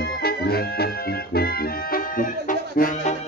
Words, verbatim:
(no speech)